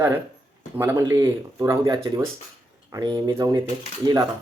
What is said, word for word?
तर मला म्हणली तू राहू दे आजचे दिवस आणि मी जाऊन येते, येईल आता